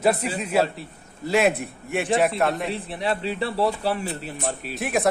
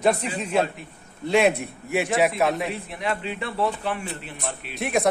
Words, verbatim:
Jersey Friesian लें जी, ये check कर लें। ब्रीडां बहुत कम मिलती हैं मार्केट। ठीक है सर।